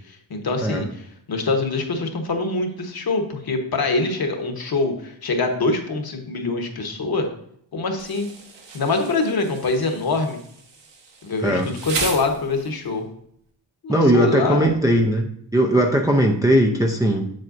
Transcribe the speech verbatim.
Então, assim, É. nos Estados Unidos as pessoas estão falando muito desse show, porque para ele chegar, um show chegar a dois vírgula cinco milhões de pessoas, como assim? Ainda mais no Brasil, né? Que é um país enorme. Vai ver É. tudo quanto é lado para ver esse show. Não, Não, eu sei até lá. comentei, né? Eu, eu até comentei que, assim,